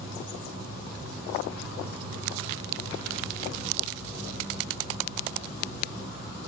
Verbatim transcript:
(no speech)